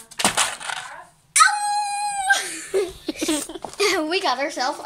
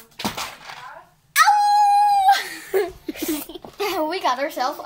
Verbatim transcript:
We got ourselves